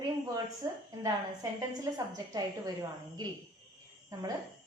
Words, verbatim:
ഇത്രയും വേർഡ്സ് എന്താണ് സെന്റൻസിലെ സബ്ജക്റ്റ് ആയിട്ട് വരുവാണെങ്കിൽ നമ്മൾ